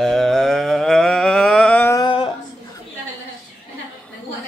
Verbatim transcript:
Uh...